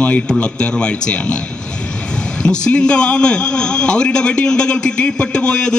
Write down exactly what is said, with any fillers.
ആയിട്ടുള്ള തേർവാഴ്ചയാണ്. മുസ്ലിങ്ങളാണ് അവരുടെ വെടിയുണ്ടകൾക്ക് കീഴ്പ്പെട്ടു പോയത്.